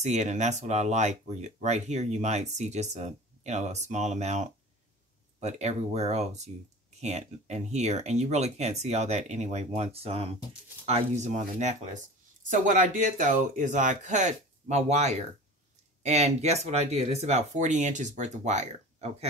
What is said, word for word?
see it, and that's what I like. Where you, right here you might see just a, you know, a small amount, but everywhere else you can't, and here, and you really can't see all that anyway once um I use them on the necklace. So what I did though is I cut my wire, and guess what I did? It's about forty inches worth of wire, okay?